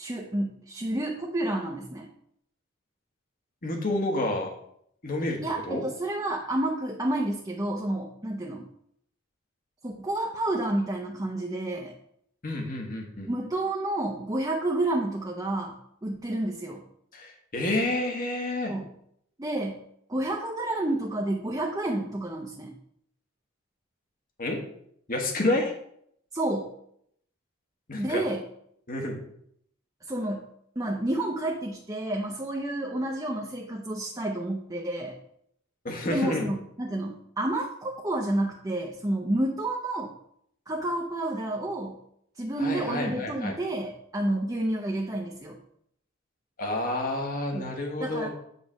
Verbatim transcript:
主主流、ポピュラーなんですね。無糖のが飲めるっていや、えっと、こそれは甘く、甘いんですけど、その、なんていうの、ココアパウダーみたいな感じで、と？うんうんうんうん。無糖の ごひゃくグラム とかが売ってるんですよ。ええそう。で、ごひゃくグラム とかでごひゃくえんとかなんですね。ー。ん安くない？そう。なんか、で、うん。その、まあ、日本帰ってきて、まあ、そういう同じような生活をしたいと思って、でもその、なんていうの、甘いココアじゃなくて、その無糖のカカオパウダーを自分でおはいはい湯で溶いはいはい。て、あの、牛乳が入れたいんですよ。ああ、なるほだから、ど。